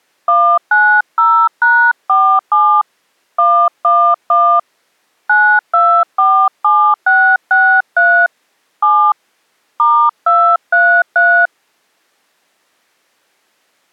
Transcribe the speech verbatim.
(no speech)